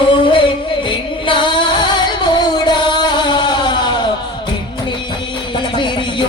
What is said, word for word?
നിന്നാൽ മൂടാ പിന്നിൽ വിരിയും